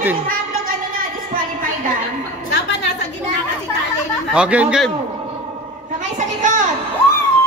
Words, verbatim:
Tatlo kanina, disqualified ah. Dapat nasa gitna kasi tali. Okay, game. Kamay sa likod.